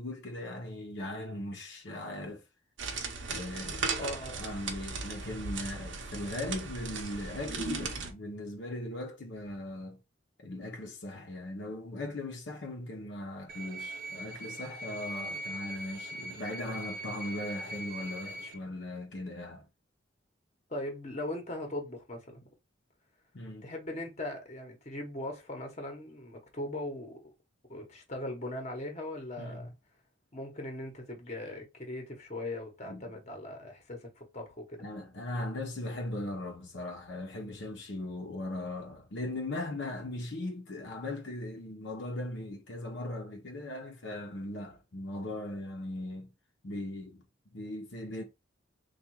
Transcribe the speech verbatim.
تقول كده يعني جعان ومش عارف آه، اعمل ايه. لكن في الغالب الاكل بالنسبه لي دلوقتي بقى الاكل الصحي. يعني لو اكل مش صحي ممكن ما اكلوش، اكل صحي اه تعالى ماشي، بعيدا عن الطعم بقى حلو ولا وحش ولا كده يعني. طيب لو انت هتطبخ مثلا، مم. تحب ان انت يعني تجيب وصفة مثلا مكتوبة و... وتشتغل بناء عليها، ولا مم. ممكن ان انت تبقى كرييتيف شوية وتعتمد على احساسك في الطبخ وكده؟ انا انا عن نفسي بحب اجرب بصراحه، ما بحبش امشي ورا، لان مهما مشيت عملت الموضوع ده م- كذا مره قبل كده يعني، فلا الموضوع يعني بي بي في